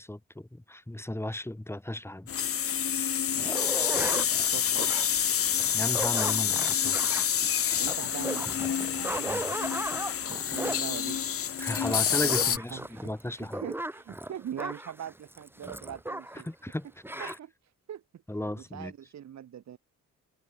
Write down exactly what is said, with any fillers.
بالضبط و بس ما تبعتش ما تبعتهاش لحد. يا عم مش هاعمل إيه ما تبعتهاش. هابعتها لك بس ما تبعتهاش لحد. لا مش هابعت لحد، لا تبعتها لي. خلاص مش عايز ماشي. أشيل المادة تاني.